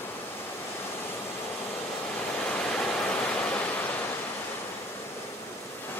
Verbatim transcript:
(no speech)